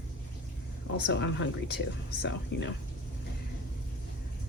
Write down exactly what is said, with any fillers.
Also, I'm hungry too, so, you know.